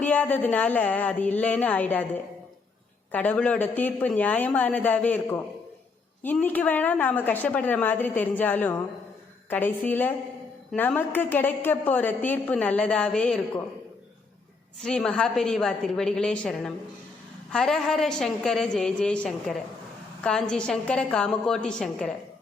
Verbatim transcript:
முடியாததுனால அது இல்லைன்னு ஆயிடாது. கடவுளோட தீர்ப்பு நியாயமானதாகவே இருக்கும். இன்னைக்கு வேணால் நாம் கஷ்டப்படுற மாதிரி தெரிஞ்சாலும் கடைசியில் நமக்கு கிடைக்க போகிற தீர்ப்பு நல்லதாகவே இருக்கும். ஸ்ரீ மகாபெரிவா திருவடிகளே சரணம். ஹர ஹர சங்கர ஜெய ஜெய சங்கர. காஞ்சி சங்கர காமகோட்டி சங்கர.